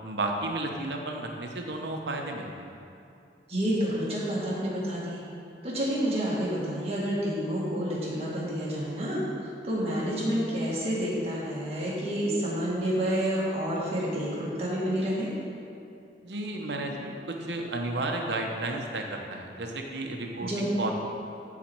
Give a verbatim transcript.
बाकी में लचीलापन रखने से दोनों फ़ायदे में हैं। ये तो रोचक बात आपने बता दी। तो चलिए मुझे आगे बताइए, अगर टीमों को लचीलापन दिया जाए ना, तो मैनेजमेंट कैसे देखता है कि समन्वय और फिर एकरूपता भी बनी रहे? जी, मैनेजमेंट कुछ अनिवार्य गाइडलाइंस तय करता है, जैसे कि रिपोर्टिंग जैसे? फॉर्मेट